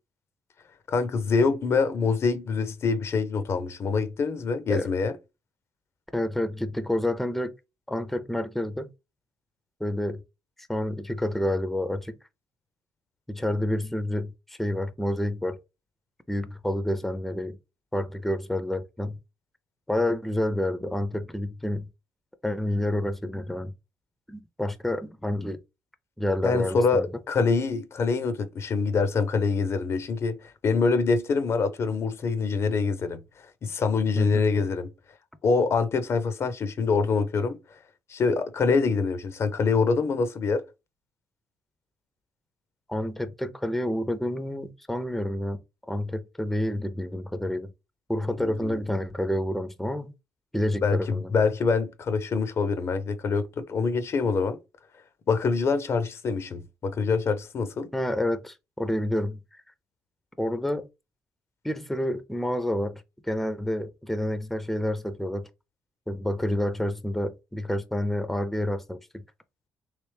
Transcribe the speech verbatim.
Kanka Zeugma Mozaik Müzesi diye bir şey not almışım. Ona gittiniz mi Evet, gezmeye? evet, evet gittik. O zaten direkt Antep merkezde. Böyle şu an iki katı galiba açık. İçeride bir sürü şey var, mozaik var. Büyük halı desenleri, farklı görseller falan. Bayağı güzel bir yerdi. Antep'te gittiğim en iyi yer orasıydı muhtemelen. Başka hangi yerler Ben var sonra listenizde? kaleyi kaleyi not etmişim gidersem kaleyi gezerim diye. Çünkü benim böyle bir defterim var. Atıyorum Bursa'ya gidince nereye gezerim? İstanbul'a Hı gidince hı. nereye gezerim? O Antep sayfasını açtım. Şimdi oradan okuyorum. İşte kaleye de gidelim demişim. Sen kaleye uğradın mı? Nasıl bir yer? Antep'te kaleye uğradığımı sanmıyorum ya. Antep'te değildi bildiğim kadarıyla. Urfa tarafında bir tane kaleye uğramıştım ama Bilecik Belki tarafında. belki ben karıştırmış olabilirim. Belki de kale yoktur. Onu geçeyim o zaman. Bakırcılar Çarşısı demişim. Bakırcılar Çarşısı nasıl? Ha, evet, orayı biliyorum. Orada bir sürü mağaza var. Genelde geleneksel şeyler satıyorlar. Bakırcılar Çarşısı'nda birkaç tane abiye rastlamıştık.